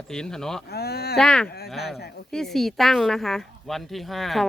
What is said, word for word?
ถินเนาะจ้าที่สี่ตั้งนะคะวันที่ห้า